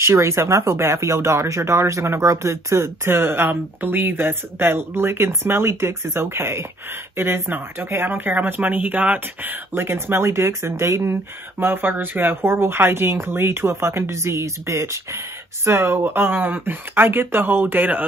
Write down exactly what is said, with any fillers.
she raised up. And I feel bad for your daughters. Your daughters are going to grow up to, to, to um, believe that, that licking smelly dicks is okay. It is not. Okay. I don't care how much money he got. Licking smelly dicks and dating motherfuckers who have horrible hygiene can lead to a fucking disease, bitch. So, um, I get the whole data